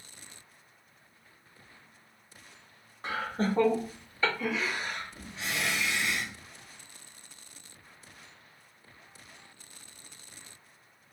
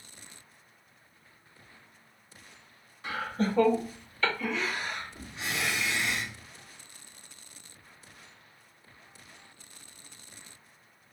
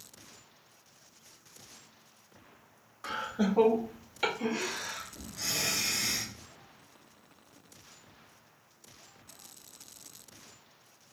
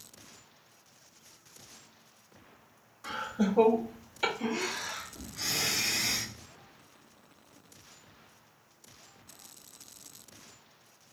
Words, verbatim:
No.